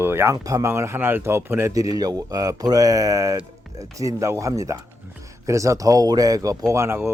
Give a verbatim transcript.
그 양파망을 하나를 더 보내드리려고 어, 보내드린다고 합니다. 그래서 더 오래 그 보관하고